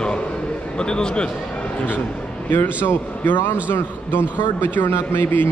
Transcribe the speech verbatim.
So, but it was good. It was good. You're, so your arms don't don't hurt, but you're not maybe